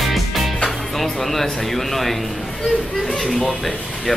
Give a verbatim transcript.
Estamos tomando desayuno en, en Chimbote. Ya